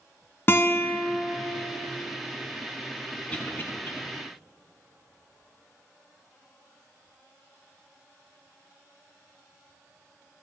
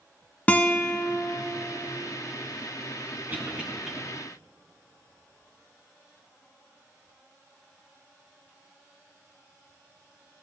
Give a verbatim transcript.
(no speech)